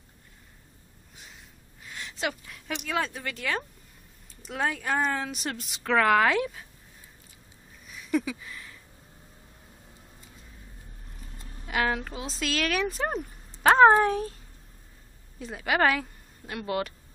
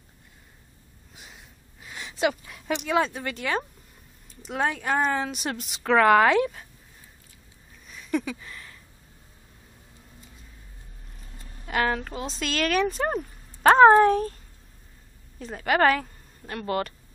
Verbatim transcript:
So, hope you liked the video. Like and subscribe. And we'll see you again soon. Bye. He's like, bye bye. I'm bored.